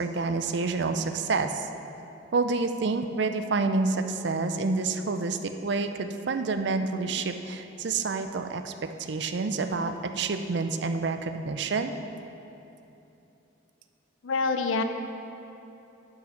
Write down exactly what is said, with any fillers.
organizational success. Well, do you think redefining success in this holistic way could fundamentally shift societal expectations about achievements and recognition? Well, yeah,